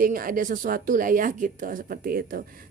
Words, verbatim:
ada sesuatu lah ya gitu, seperti itu.